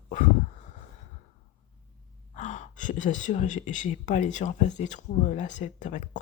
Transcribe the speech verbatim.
Je vous assure, j'ai pas les yeux en face des trous, là, ça va être